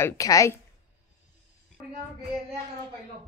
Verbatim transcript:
Okay.